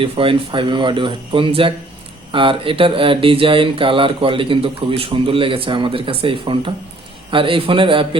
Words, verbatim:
Three point five M M audio headphone Jack. আর এটার design colour quality কিন্তু খুবই সুন্দর লেগেছে আমাদের কাছে এই ফোনটা। আর এই ফোনের